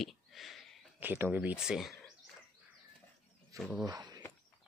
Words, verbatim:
खेतों के बीच से। तो